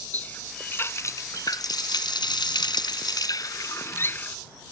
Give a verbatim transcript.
(no speech)